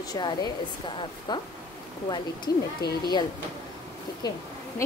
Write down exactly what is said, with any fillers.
चार है इसका आपका क्वालिटी मटेरियल। ठीक है।